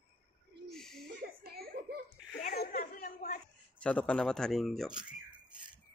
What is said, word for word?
Chào tất cả các bạn, Thành Dục.